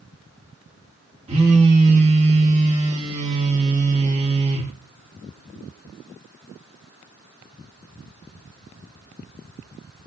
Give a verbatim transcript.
(no speech)